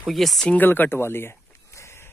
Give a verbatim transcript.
तो ये single cut वाली है।